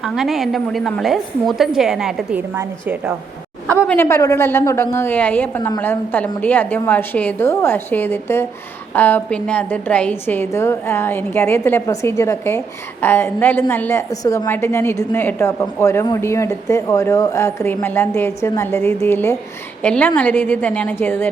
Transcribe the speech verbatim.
അങ്ങനെ എൻ്റെ മുടി നമ്മൾ സ്മൂത്തൻ ചെയ്യാനായിട്ട് തീരുമാനിച്ചു കേട്ടോ. അപ്പോൾ പിന്നെ പരിപാടികളെല്ലാം തുടങ്ങുകയായി. അപ്പം നമ്മൾ തലമുടി ആദ്യം വാഷ് ചെയ്തു. വാഷ് ചെയ്തിട്ട് പിന്നെ അത് ഡ്രൈ ചെയ്തു. എനിക്കറിയത്തില്ല പ്രൊസീജിയറൊക്കെ. എന്തായാലും നല്ല സുഖമായിട്ട് ഞാൻ ഇരുന്നു കേട്ടോ. അപ്പം ഓരോ മുടിയും എടുത്ത് ഓരോ ക്രീമെല്ലാം തേച്ച് നല്ല രീതിയിൽ എല്ലാം നല്ല രീതിയിൽ തന്നെയാണ് ചെയ്തത്.